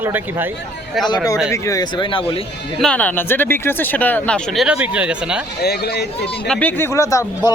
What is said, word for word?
কালোটা কি ভাই? কালোটা ওটা বিক্রি হয়ে গেছে ভাই, না বলি না না না যেটা বিক্রি হচ্ছে সেটা না শুনি, এটা বিক্রি হয়ে গেছে না এগুলো এই তিনটা না বিক্রিগুলো